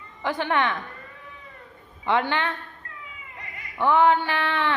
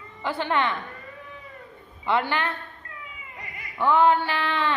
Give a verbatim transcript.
Oh sana. Ona. Ona.